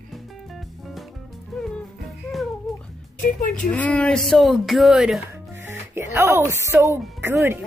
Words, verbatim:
Mm, it's so good. Oh, so good.